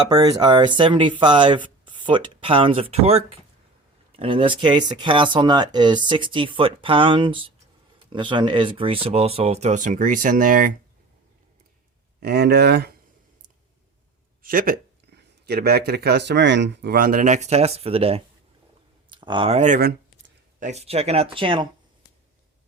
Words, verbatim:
Choppers are seventy-five foot-pounds of torque, and in this case the castle nut is sixty foot-pounds. This one is greasable, so we'll throw some grease in there and uh, ship it. Get it back to the customer and move on to the next task for the day. Alright everyone, thanks for checking out the channel.